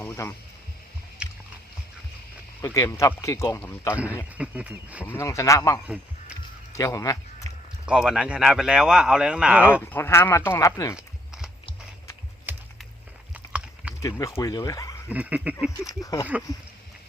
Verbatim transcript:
ผู้ชมพี่เกมชอบขี้โกงผมตอนนี้ ผมต้องชนะบ้างเชื่อผมไหมก็วันนั้นชนะไปแล้วว่าเอาอะไรข้างหน้าเราเขาท้ามาต้องรับหนึ่งจิตไม่คุยเลยเว้ย